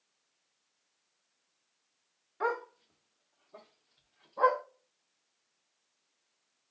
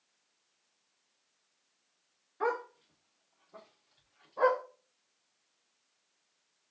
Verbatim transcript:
(no speech)